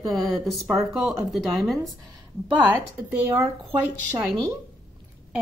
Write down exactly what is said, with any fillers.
the, the sparkle of the diamonds, but they are quite shiny.